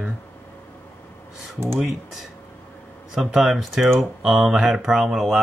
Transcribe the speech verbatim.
Sweet. Sometimes too, um, I had a problem with a lot